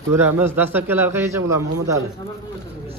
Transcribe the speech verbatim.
Ko'ramiz. Dastlabkilar qayercha bo'ladi Muhammad Ali?